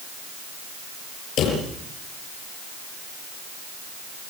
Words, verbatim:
(no speech)